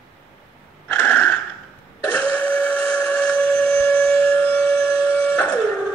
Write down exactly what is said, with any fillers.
(no speech)